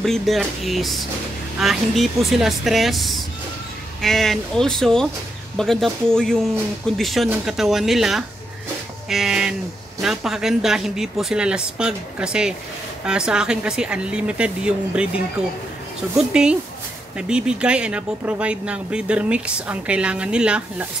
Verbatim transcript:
breeder is uh, hindi po sila stress, and also maganda po yung kondisyon ng katawan nila, and napakaganda, hindi po sila laspag kasi uh, sa akin kasi unlimited yung breeding ko. So good thing nabibigay and napoprovide ng breeder mix ang kailangan nila,